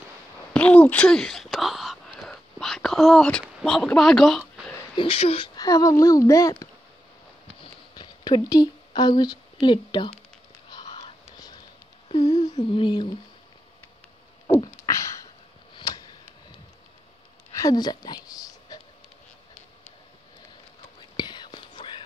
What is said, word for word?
Blue cheese. Oh, my God. Oh my God. He's just have a little nap. Twenty hours later. Mm-hmm. Oh, ah. Hands are nice.